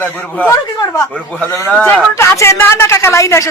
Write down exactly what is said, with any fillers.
গরু কি করবা? গরু পোহা যাবে না। যে গরুটা আছে না না কাকা লাইন আসে।